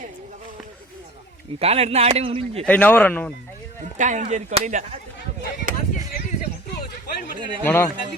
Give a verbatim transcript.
கால எடுத்து ஆடி முடிஞ்சு ஏய் நவர நவர விட்டா எங்க கொலையில மனோ